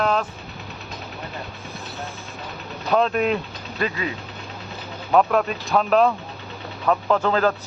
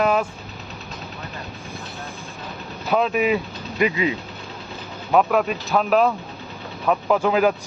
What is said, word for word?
Thirty degree, মাত্রাতিক ঠান্ডা, হাত পা জমে যাচ্ছে।